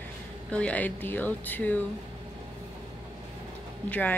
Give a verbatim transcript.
really ideal to dry